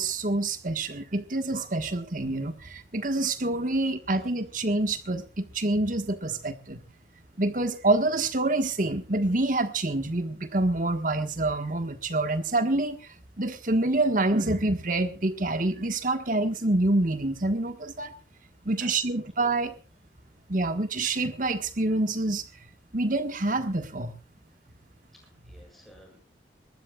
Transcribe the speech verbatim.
so special. It is a special thing, you know, because a story, I think it changed, pers- it changes the perspective. Because although the story is same, but we have changed. We've become more wiser, more mature, and suddenly the familiar lines that we've read, they carry, they start carrying some new meanings. Have you noticed that? Which is shaped by, yeah, which is shaped by experiences we didn't have before. Yes, um,